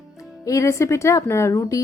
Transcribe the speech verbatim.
এই রেসিপিটা আপনারা রুটি,